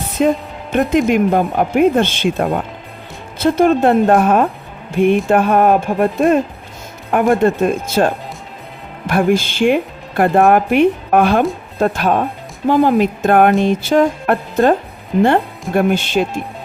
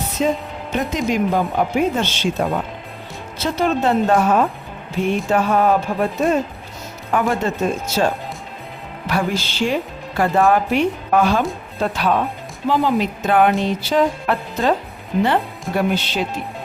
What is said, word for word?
तस्य प्रतिबिम्बम् अपि दर्शितवान्। चतुर्दन्तः भीतः अभवत्, अवदत् च, भविष्ये कदापि अहं तथा मम मित्राणि च अत्र न गमिष्यति।